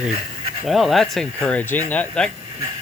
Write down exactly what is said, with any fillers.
Well, that's encouraging. That that